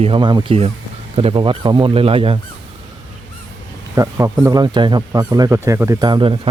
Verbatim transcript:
เข้ามาเมื่อกี้ก็ได้ประวัติข้อมูลหลายๆอย่างขอบคุณทุกกำลังใจครับฝากกดไลค์กดแชร์กดติดตามด้วยนะครับ